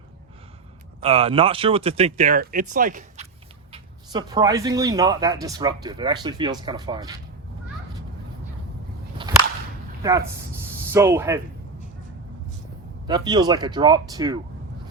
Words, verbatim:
Uh, not sure what to think there. It's like surprisingly not that disruptive. It actually feels kind of fine. That's so heavy. That feels like a drop two.